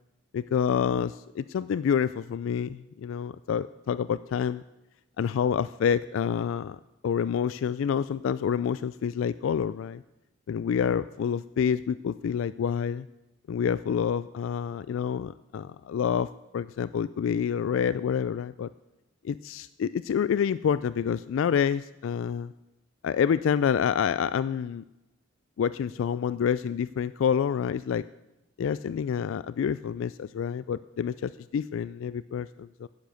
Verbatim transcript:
because it's something beautiful for me. You know, talk, talk about time and how affect uh, our emotions. You know, sometimes our emotions feel like color, right? When we are full of peace, we could feel like white. When we are full of, uh, you know, uh, love, for example, it could be red, whatever, right? But it's it- it's really important because nowadays, uh, uh, every time that I, I I'm watching someone dressed in different color, right? It's like they are sending a, a beautiful message, right? But the message is different in every person. So